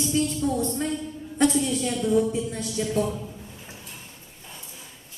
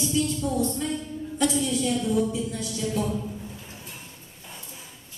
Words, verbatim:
pięć po ósmej, a czuję się jak było piętnaście po.